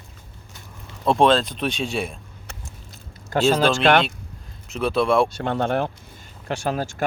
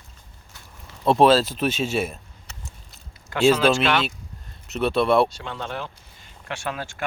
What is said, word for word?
Opowiadaj, co tu się dzieje. Kaszaneczka. Jest Dominik, przygotował. Siemano, Kaszaneczka.